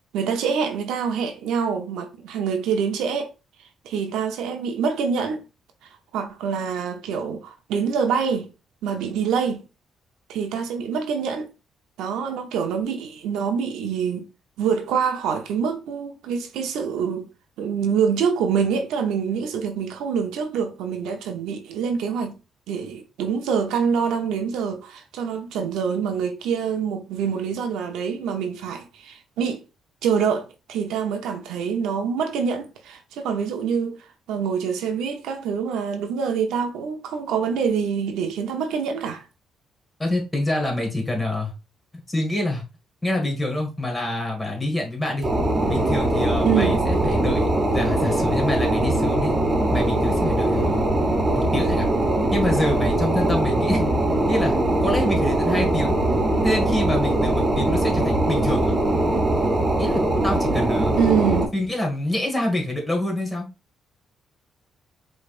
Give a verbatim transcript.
Người ta trễ hẹn với tao, hẹn nhau mà hàng người kia đến trễ thì tao sẽ bị mất kiên nhẫn, hoặc là kiểu đến giờ bay mà bị delay thì tao sẽ bị mất kiên nhẫn. Đó, nó kiểu nó bị nó bị vượt qua khỏi cái mức cái cái sự lường trước của mình ấy, tức là mình những sự việc mình không lường trước được và mình đã chuẩn bị lên kế hoạch để đúng giờ căn đo đong đếm giờ cho nó chuẩn giờ, nhưng mà người kia một vì một lý do nào đấy mà mình phải bị chờ đợi thì tao mới cảm thấy nó mất kiên nhẫn. Chứ còn ví dụ như ờ, ngồi chờ xe buýt các thứ mà đúng giờ thì tao cũng không có vấn đề gì để khiến tao mất kiên nhẫn cả. Ơ thế tính ra là mày chỉ cần ờ, suy nghĩ là nghe là bình thường đâu mà là phải là đi hẹn với bạn đi. Bình thường thì ờ, mày sẽ phải đợi, giả giả sử như mày là người đi sớm đi, mày bình thường sẽ phải đợi một tiếng chẳng hạn. Nhưng mà giờ mày trong thân tâm mày nghĩ nghĩ là có lẽ mình phải đợi tận hai tiếng. Thế nên khi mà mình đợi một tiếng nó sẽ trở thành bình thường rồi. Nghĩa là tao chỉ cần ờ, Ừ. suy nghĩ là nhẽ ra mình phải đợi lâu hơn hay sao?